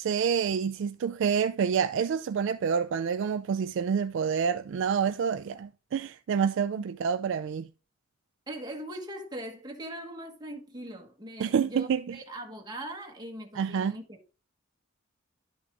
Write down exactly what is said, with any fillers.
Sí, y si es tu jefe, ya, eso se pone peor cuando hay como posiciones de poder. No, eso ya, demasiado complicado para mí. Es, es mucho estrés, prefiero algo más tranquilo. Me, yo fui abogada y me conseguí un Ajá. ingeniero.